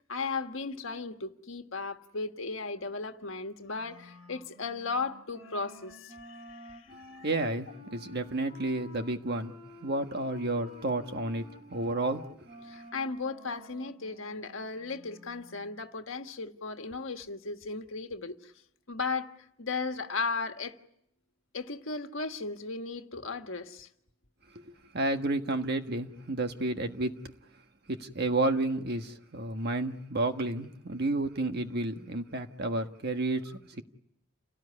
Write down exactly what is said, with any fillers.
I have been trying to keep up with A I developments, but it's a lot to process. A I is definitely the big one. What are your thoughts on it overall? I am both fascinated and a little concerned. The potential for innovations is incredible, but there are eth- ethical questions we need to address. I agree completely. The speed at which it's evolving is uh, mind boggling. Do you think it will impact our careers